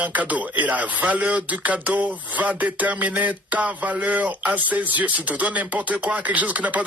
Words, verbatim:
un cadeau. Et la valeur du cadeau va déterminer ta valeur à ses yeux. Si tu donnes n'importe quoi, quelque chose qui n'a pas